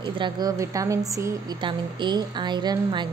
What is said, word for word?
ಇದ್ರಾಗ vitamin C, vitamin A, iron, magnesium